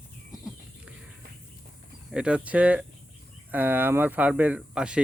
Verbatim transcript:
এটা হচ্ছে আমার ফার্মের পাশে